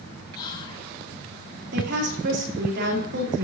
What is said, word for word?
It has briskly down pulled